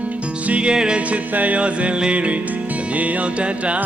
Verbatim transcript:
ရှိခဲ့တဲ့ချစ်သက်ရောစင်လေးတွေမြင်ရောက်တတ်တာ